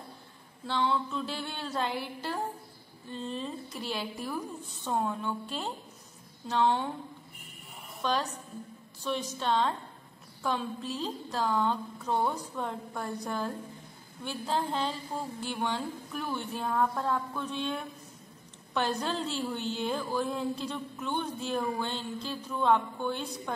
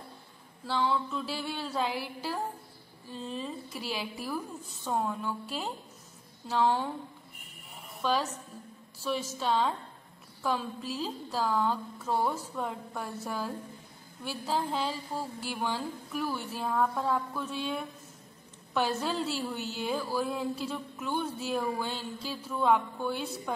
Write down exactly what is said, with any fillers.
Now today we will write uh, creative song. Okay. Now first, so start. Complete the crossword puzzle with the help of given clues. यहाँ पर आपको जो ये puzzle दी हुई है और ये इनके जो क्लूज दिए हुए हैं, इनके थ्रू आपको इस